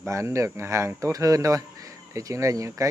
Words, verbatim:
bán được hàng tốt hơn thôi. Thế chính là những cách